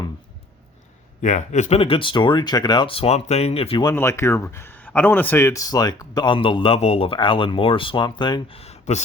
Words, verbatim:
Yeah, it's been a good story. Check it out. Swamp Thing. If you want like your, I don't want to say it's like on the level of Alan Moore's Swamp Thing, but